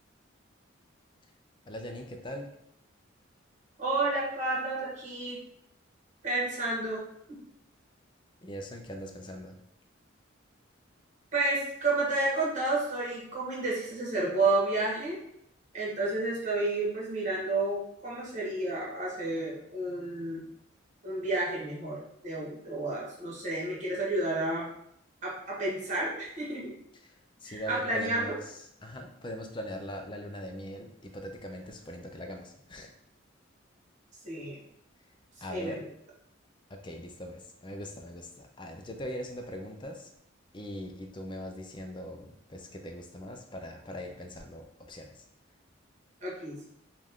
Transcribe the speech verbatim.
Hola Janine, ¿qué tal? Hola Carlos, aquí pensando. ¿Y eso en qué andas pensando? Pues como te había contado, estoy como indecisa si hacer boda o viaje. Entonces estoy pues mirando cómo sería hacer un, un viaje mejor de, de bodas. No sé, ¿me quieres ayudar a, a, a pensar? Sí, ¿A dale, planearlo? podemos, ajá, podemos planear la, la luna de miel, hipotéticamente suponiendo que la hagamos. Sí, A sí, ver, me- ok, listo, pues. Me gusta, me gusta. A ver, yo te voy a ir haciendo preguntas y, y tú me vas diciendo, pues, qué te gusta más para, para ir pensando opciones. aquí sí.